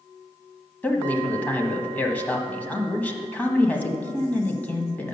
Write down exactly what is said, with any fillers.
Certainly, from the time of Aristophanes onwards, comedy has again and again been